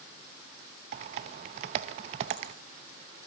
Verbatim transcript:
(no speech)